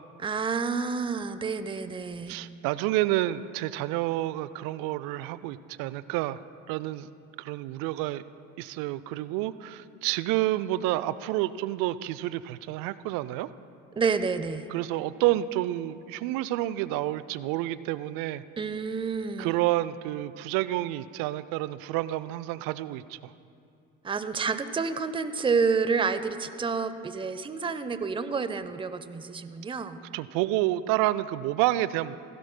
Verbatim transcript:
아 네네네. '나중에는 제 자녀가 그런 거를 하고 있지 않을까.'라는 그런 우려가 있어요. 그리고 지금보다 앞으로 좀 더 기술이 발전을 할 거잖아요. 네네네. 그래서 어떤 좀 흉물스러운 게 나올지 모르기 때문에 음. '그러한 그 부작용이 있지 않을까.'라는 불안감은 항상 가지고 있죠. 아 좀 자극적인 콘텐츠를 아이들이 직접 이제 생산해 내고 이런 거에 대한 우려가 좀 있으시군요. 그쵸. 보고 따라하는 그 모방에 대한